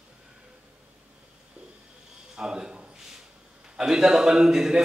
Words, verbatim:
आप देखो अभी तक अपन जितने